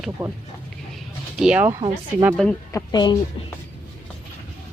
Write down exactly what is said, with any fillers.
ทุกคนเดี๋ยวเราสิมาเบิ่งกระแปง